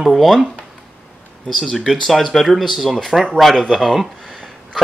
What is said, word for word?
Number one, this is a good sized bedroom. This is on the front right of the home.